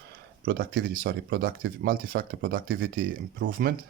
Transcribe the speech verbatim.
productivity sorry productive multi-factor productivity improvement